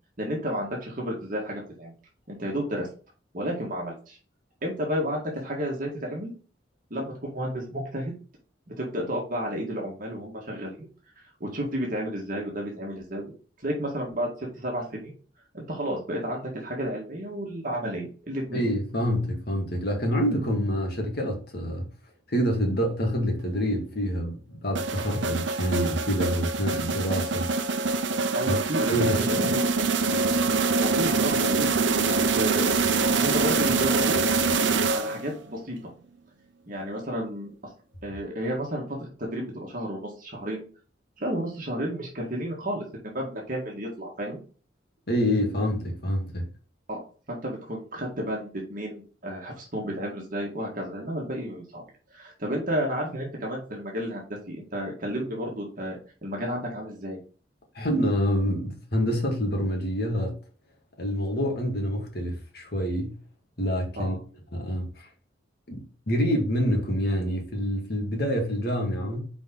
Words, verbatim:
لأن أنت ما عندكش خبرة إزاي الحاجة بتتعمل، أنت يا دوب درست ولكن ما عملتش. إمتى بقى يبقى عندك الحاجة إزاي تتعمل؟ لما تكون مهندس مجتهد، بتبدأ تقف بقى على إيد العمال وهم شغالين وتشوف دي بيتعمل إزاي وده بيتعمل إزاي. تلاقيك مثلا بعد ست سبع سنين أنت خلاص بقيت عندك الحاجة العلمية والعملية الاتنين. اي فهمتك فهمتك لكن عندكم آه، شركات آه، تقدر تبدأ تاخذ لك تدريب فيها بعد التخرج يعني كذا او اثناء الدراسة. أيوة في تدريب بسيط أوي بس أنت ممكن تدرب على حاجات بسيطة. يعني مثلا أص- آه، هي مثلا فترة التدريب بتبقى شهر ونص شهرين. شهر ونص شهرين مش كافيين خالص إن مبنى كامل يطلع، فاهم؟ اي اي فهمتك فهمتك اه فانت بتكون خدت بند اتنين، آه، حفظتهم بيتعملوا ازاي وهكذا، انما الباقي صعب. طب انت، انا عارف ان انت كمان في المجال الهندسي، انت كلمني برضو، انت المجال عندك عامل ازاي؟ احنا في هندسة البرمجيات الموضوع عندنا مختلف شوي، لكن اه آه، قريب منكم يعني في ال- في البداية في الجامعة